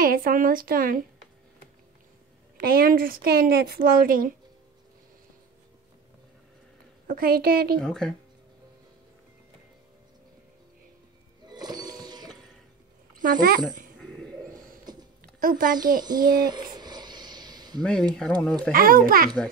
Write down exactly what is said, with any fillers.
Okay, it's almost done. I understand it's loading. Okay, Daddy? Okay. My back. Oh, I get E X. Maybe. I don't know if they have oh, E Xs back